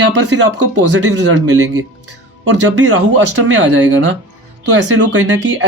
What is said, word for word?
यहाँ पर फिर आपको पॉजिटिव रिजल्ट मिलेंगे। और जब भी राहु अष्टम में आ जाएगा ना, तो ऐसे लोग कहीं ना कहीं